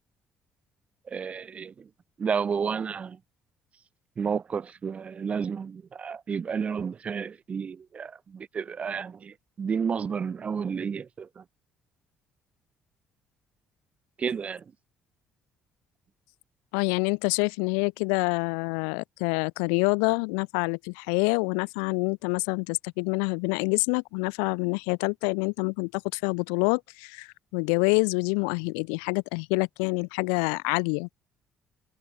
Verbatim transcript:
آه، لو هو أنا موقف آه، لازم آه، يبقى لي رد فعل فيه، آه، بتبقى يعني دي المصدر الأول ليا أساسا كده يعني. اه يعني انت شايف ان هي كده ك... كرياضة نافعة في الحياة، ونافعة ان انت مثلا تستفيد منها في بناء جسمك، ونافعة من ناحية تالتة ان انت ممكن تاخد فيها بطولات وجوائز، ودي مؤهل دي حاجة تأهلك يعني لحاجة عالية.